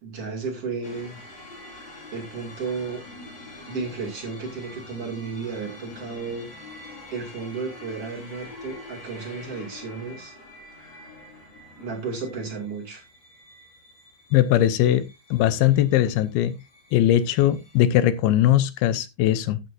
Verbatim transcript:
Ya ese fue el punto de inflexión que tiene que tomar mi vida, haber tocado el fondo de poder haber muerto a causa de mis adicciones, me ha puesto a pensar mucho. Me parece bastante interesante el hecho de que reconozcas eso,